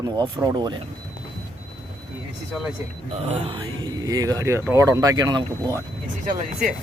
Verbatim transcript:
Off road പോലെയാണ്. ഈ ഗാഡി road ഉണ്ടാക്കിയാണ് നമുക്ക് പോകാൻ.